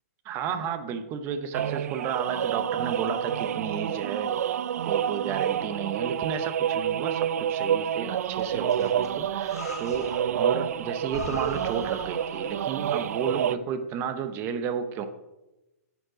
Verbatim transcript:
हाँ हाँ बिल्कुल, जो है कि सक्सेसफुल रहा। हालांकि डॉक्टर ने बोला था कि इतनी एज है तो कोई गारंटी नहीं है, लेकिन ऐसा कुछ नहीं हुआ, सब कुछ सही से अच्छे से हो गया बिल्कुल। तो और जैसे ये तो मान लो चोट लग गई थी, लेकिन अब वो लोग देखो इतना जो जेल गए वो क्यों?